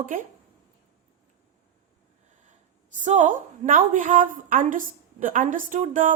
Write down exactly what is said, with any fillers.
Okay. So now we have understood understood the